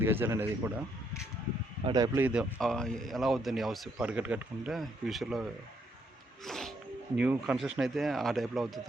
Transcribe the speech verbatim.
గజాలు అనేది కూడా ఆ టైప్లో ఇది ఎలా అవుతుంది హౌస్ పడగట్టు కట్టుకుంటే ఫ్యూచర్లో న్యూ కన్స్ట్రక్షన్ అయితే ఆ టైప్లో అవుతుంది.